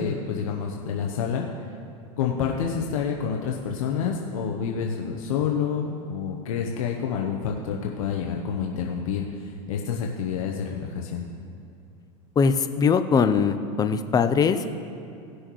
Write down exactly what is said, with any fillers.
pues digamos, de la sala, ¿compartes esta área con otras personas o vives solo? ¿O crees que hay como algún factor que pueda llegar como a interrumpir estas actividades de relajación? Pues vivo con, con mis padres